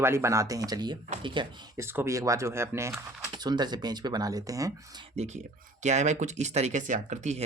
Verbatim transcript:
वाली बनाते हैं। चलिए ठीक है, इसको भी एक बार जो है अपने सुंदर से पेज पे बना लेते हैं। देखिए क्या है भाई, कुछ इस तरीके से आकृति है।